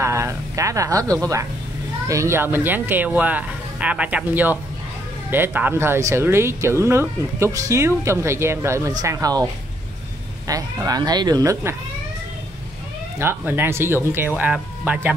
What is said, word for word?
à, cá ra hết luôn các bạn. Thì hiện giờ mình dán keo A ba trăm vô để tạm thời xử lý trữ nước một chút xíu trong thời gian đợi mình san hồ. Đây các bạn thấy đường nứt nè, đó mình đang sử dụng keo A ba trăm.